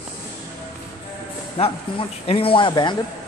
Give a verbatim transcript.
Not much. Any more abandoned?